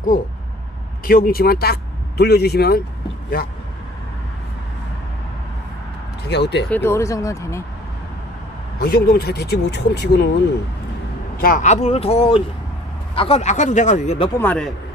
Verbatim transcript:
고 기어뭉치만 딱 돌려주시면 야 자기야 어때? 그래도 이거? 어느 정도는 되네. 아, 이 정도면 잘 됐지 뭐 처음 치고는. 자 압을 더 아까 아까도 내가 몇 번 말해.